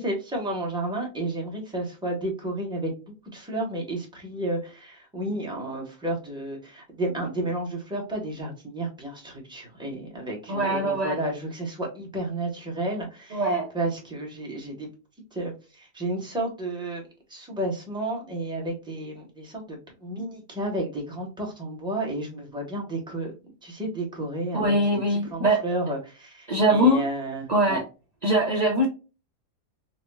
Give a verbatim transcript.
réception dans mon jardin et j'aimerais que ça soit décoré avec beaucoup de fleurs, mais esprit, heu, oui, hein, fleurs de des un des mélanges de fleurs, pas des jardinières bien structurées avec, Ouais, ouais, heu, ouais. voilà, je veux que ça soit hyper naturel Ouais. parce que j'ai j'ai des petites, heu, j'ai une sorte de soubassement et avec des des sortes de p mini caves avec des grandes portes en bois et je me vois bien déco tu sais, décorer avec Oui, des petits oui, plants de bah, fleurs, heu et j'avoue heu, ouais. ouais, j'a j'avoue